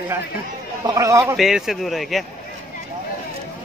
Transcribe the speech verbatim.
पैर से दूर है क्या?